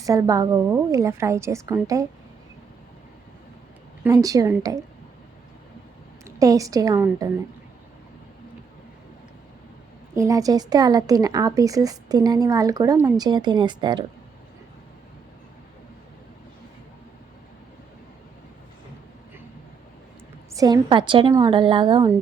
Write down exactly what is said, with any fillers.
అస్సలు బాగోవు. ఇలా ఫ్రై చేసుకుంటే మంచిగా ఉంటాయి, టేస్టీగా ఉంటుంది. ఇలా చేస్తే అలా తిన ఆ పీసెస్ తినని వాళ్ళు కూడా మంచిగా తినేస్తారు. సేమ్ పచ్చడి మోడల్ లాగా ఉంటుంది.